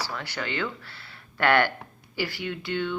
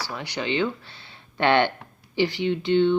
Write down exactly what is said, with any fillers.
So I want to show you that if you do